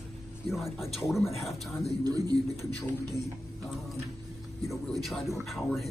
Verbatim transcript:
You know, I, I told him at halftime that he really needed to control the game. Um, you know, really tried to empower him.